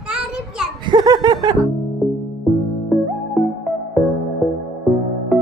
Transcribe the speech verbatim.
Tarif yan.